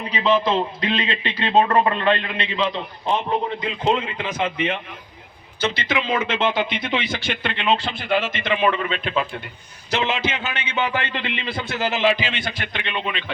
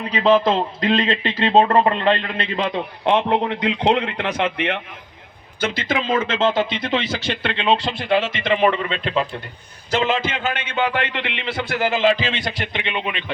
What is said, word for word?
की बात हो, दिल्ली के टिकरी बॉर्डरों पर लड़ाई लड़ने की बात हो, आप लोगों ने दिल खोलकर इतना साथ दिया। जब तितरम मोड़ पे बात आती थी तो इस क्षेत्र के लोग सबसे ज्यादा तितरम मोड़ पर बैठे पाते थे। जब लाठियां खाने की बात आई तो दिल्ली में सबसे ज्यादा लाठियां भी इस क्षेत्र के लोगों ने खाई।